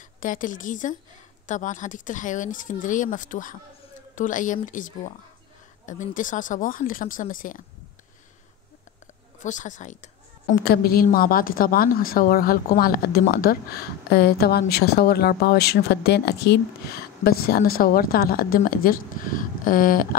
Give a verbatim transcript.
بتاعت الجيزة. طبعا حديقة الحيوان اسكندرية مفتوحة طول أيام الأسبوع من تسعة صباحا لخمسة مساء. فسحة سعيدة. ومكملين مع بعض. طبعا هصورها لكم على قد ما اقدر. آه طبعا مش هصور الاربعة وعشرين فدان اكيد، بس انا صورت على قد ما قدرت. آه